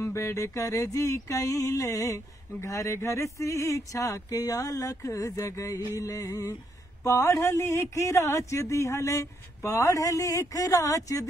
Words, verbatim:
अम्बेडकर जी कइले घर घर शिक्षा के अलख जगइले। पढ़ लिख राच दिहले, पढ़ लिख राच